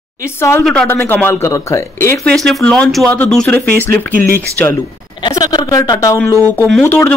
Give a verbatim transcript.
इस साल तो टाटा ने कमाल कर रखा है। एक फेसलिफ्ट लॉन्च हुआ तो दूसरे फेसलिफ्ट की लीक्स चालू। ऐसा कर कर टाटा उन लोगों को मुंह तोड़